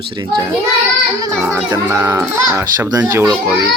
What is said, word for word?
दुसऱ्यांच्या त्यांना शब्दांची ओळख व्हावी